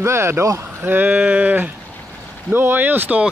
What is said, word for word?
Väder. Eh, några enstaka